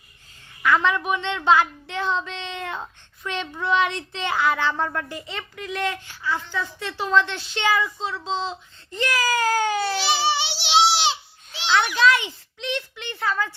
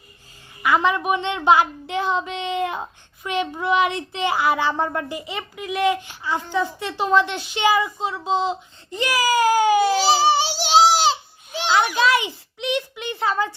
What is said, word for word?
আমার বোনের বার্থডে হবে ফেব্রুয়ারিতে আর আমার বার্থডে এপ্রিলে। আস্তে আস্তে তোমাদের শেয়ার করব। ইয়ে আর গাইস প্লিজ প্লিজ আমার